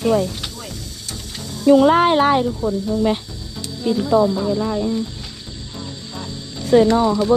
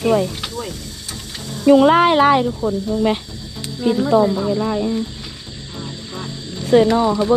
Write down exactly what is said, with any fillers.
ช่วยช่วยยุงไล่ไล่ทุกคนรู้ไหมบินตอมไปไล่เสือนอเขา